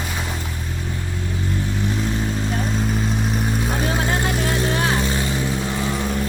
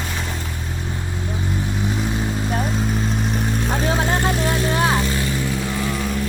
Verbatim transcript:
เอาเนื้อมาเนื้อค่ะเนื้อเนื้อ